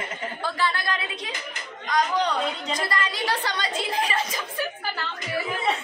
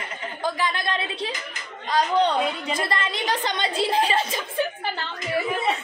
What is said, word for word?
और गाना गा रहे देखिए, वो जुदानी तो समझ ही नहीं रहा जब से उसका नाम ले